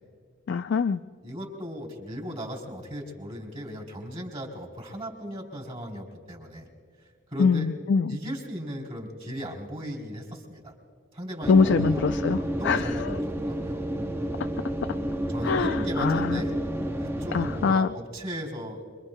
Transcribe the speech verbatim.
아하. 이것도 어떻게 밀고 나갔으면 어떻게 될지 모르는 게 왜냐하면 경쟁자가 그 어플 하나뿐이었던 상황이었기 때문에. 그런데 음 음. 이길 수 있는 그런 길이 안 보이긴 했었습니다. 상대방이 너무 잘 너무 만들었어요? 너무 잘 만들었더라고요. 저는 이긴 게 맞는데 아. 그쪽은 뭔가 아하. 업체에서